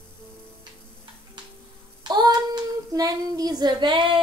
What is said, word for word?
Und nennen diese Welt